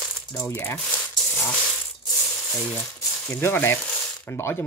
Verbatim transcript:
đồ giả đó, thì nhìn rất là đẹp, mình bỏ cho